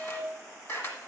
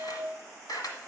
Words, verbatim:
(no speech)